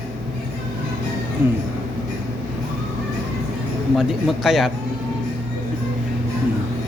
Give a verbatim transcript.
Hmm. Madi magkayat. Hmm.